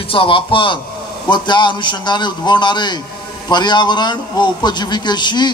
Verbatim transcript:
चा वापर व त्या अनुषंगाने उद्भवणारे पर्यावरण व उपजीविकेशी